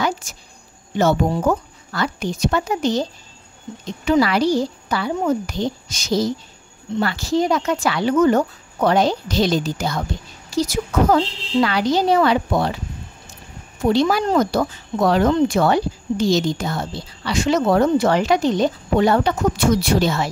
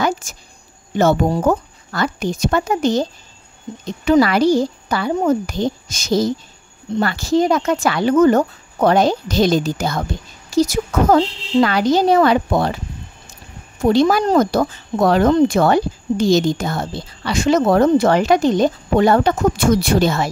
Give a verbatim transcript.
পেঁয়াজ, লবঙ্গ আর তেজপাতা দিয়ে একটু নাড়িয়ে তার মধ্যে সেই মাখিয়ে রাখা চালগুলো কড়াইয়ে ঢেলে দিতে হবে। কিছুক্ষণ নাড়িয়ে নেওয়ার পর পরিমাণ মতো গরম জল দিয়ে দিতে হবে। আসলে গরম জলটা দিলে পোলাওটা খুব ঝুরঝুরে হয়।